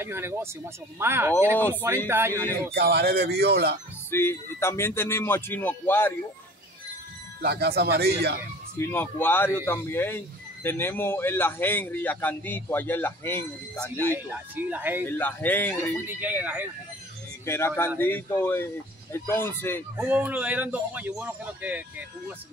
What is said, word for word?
años de negocio, más o más. Oh, tiene como cuarenta sí, años sí. de negocio. El cabaret de Viola. Sí, y también tenemos a Chino Acuario. La Casa Amarilla. Chino Acuario también. Tenemos en la Henry, a Candito, allá en la Henry, Candito. Sí, la, sí, la Henry. En la Henry. En la Henry. Eh, que era Candito. Eh, entonces. Hubo uno de eran dos años, bueno, que lo que, que tuvo una